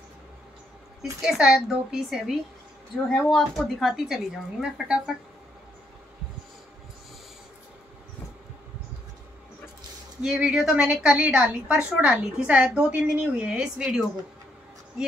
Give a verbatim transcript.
इसके शायद दो पीस है भी, जो है वो आपको दिखाती चली जाऊंगी मैं फटाफट। ये वीडियो तो मैंने कल ही डाली, परसों डाली थी शायद, दो तीन दिन ही हुए हैं इस वीडियो को। ये